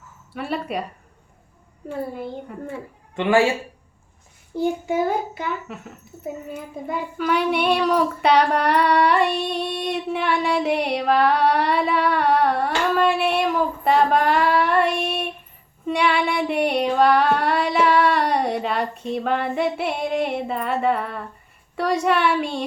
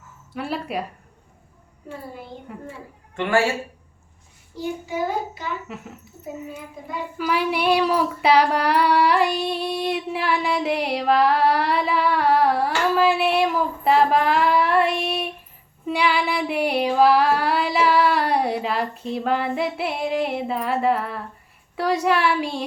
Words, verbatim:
मला लागते मला नाही येत. तुला नाही येत? येतं बर का. म्हणे मुक्ताबाई ज्ञानदेवाला, म्हणे मुक्ताबाई ज्ञानदेवाला, राखी बांधते रे दादा तुझ्या मी